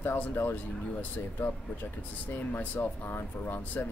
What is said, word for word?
one thousand dollars in U S saved up, which I could sustain myself on for around seven